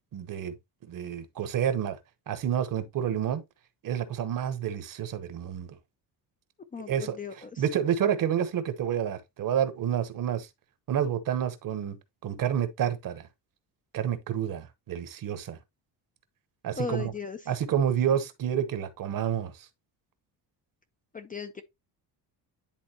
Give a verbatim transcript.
de, de cocer, nada, así nada más con el puro limón, es la cosa más deliciosa del mundo. Oh, por Eso, de Dios. hecho, de hecho, ahora que vengas es lo que te voy a dar. Te voy a dar unas, unas, unas botanas con, con carne tártara, carne cruda, deliciosa, así Oh, como, Dios. así como Dios quiere que la comamos. Por Dios, yo